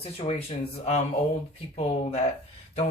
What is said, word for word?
situations, um, old people that